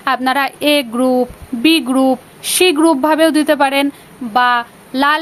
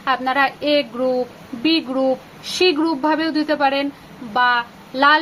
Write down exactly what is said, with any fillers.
আপনারা এ group, B group, C group ভাবেও দিতে পারেন বা লাল